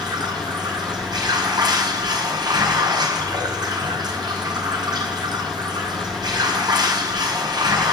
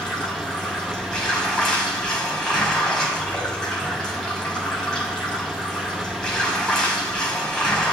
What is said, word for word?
(no speech)